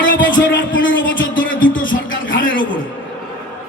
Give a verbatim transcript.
বছর আর পনেরো বছর ধরে দুটো সরকার ঘাড়ের ওপরে।